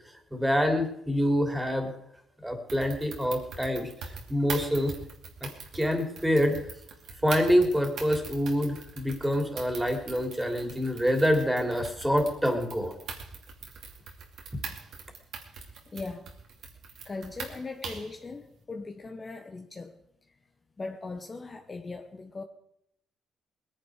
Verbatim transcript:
When you have uh, plenty of times, motions uh, can fade. Finding purpose would becomes a lifelong challenging rather than a short-term goal. Yeah, culture and a tradition would become a richer, but also ha- heavier because